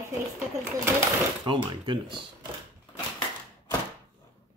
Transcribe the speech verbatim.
face because of this. Oh my goodness.